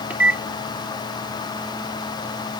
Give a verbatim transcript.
(no speech)